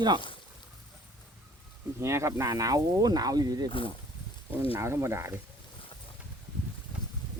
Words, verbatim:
พี่น้องแหครับหนาหนาวหนาวอยู่ดีเลยพี่น้องหนาวธรรมดาเลย